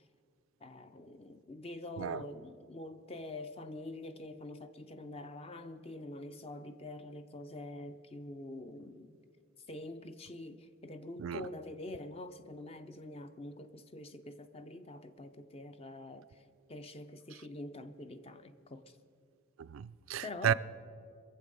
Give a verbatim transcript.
Eh, No. vedo molte famiglie che fanno fatica ad andare avanti, non hanno i soldi per le cose più semplici ed è brutto da Mm. vedere, no? Secondo me bisogna comunque costruirsi questa stabilità per poi poter eh, crescere questi figli in tranquillità, ecco. Mhm. Però Eh,